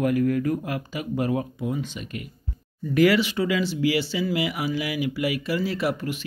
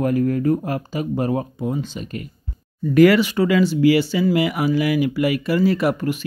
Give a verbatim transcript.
वाली वीडियो आप तक बर वक्त पहुँच सके। Dear students, B S N में ऑनलाइन अप्लाई करने का प्रोसीजर